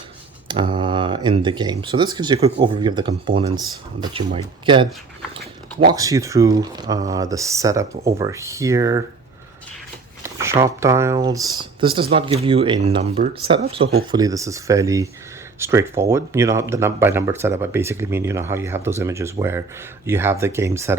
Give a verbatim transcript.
uh, in the game. So this gives you a quick overview of the components that you might get. Walks you through uh, the setup over here. Shop tiles. This does not give you a numbered setup, so hopefully this is fairly straightforward. You know, the num by numbered setup, I basically mean, you know, how you have those images where you have the game set